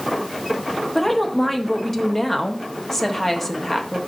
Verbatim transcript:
"But I don't mind what we do now," said Hyacinth Hackle.